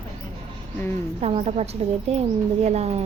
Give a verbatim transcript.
టమాటా పచ్చడికి అయితే ముందుగా ఇలా